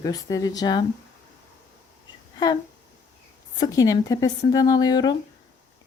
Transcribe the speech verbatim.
göstereceğim. Hem sık iğnemi tepesinden alıyorum